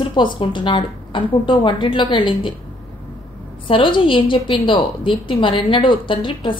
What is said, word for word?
ఉసురు పోసుకుంటున్నాడు అనుకుంటూ వంటింట్లోకి వెళ్ళింది. సరోజ ఏం చెప్పిందో దీప్తి మరెన్నడూ తండ్రి ప్రస